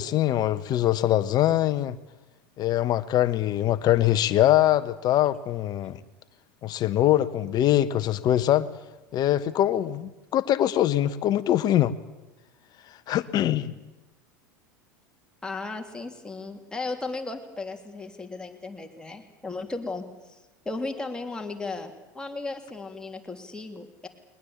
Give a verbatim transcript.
assim, eu fiz essa lasanha, é uma carne, uma carne recheada, tal, com, com cenoura, com bacon, essas coisas, sabe? É, ficou, ficou até gostosinho, não ficou muito ruim, não. Ah, sim, sim. É, eu também gosto de pegar essas receitas da internet, né? É muito bom. Eu vi também uma amiga, uma amiga assim, uma menina que eu sigo,